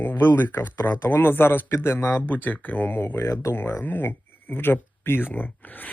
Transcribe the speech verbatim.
велика втрата. Вона зараз піде на будь-які умови, я думаю. Ну, вже пізно.